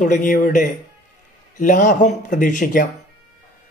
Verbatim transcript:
തുടങ്ങിയവയുടെ ലാഭം പ്രതീക്ഷിക്കാം.